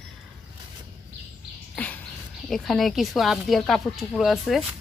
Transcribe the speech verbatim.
এখানে কিছু আবদিয়ার কাপড় চোপড় আছে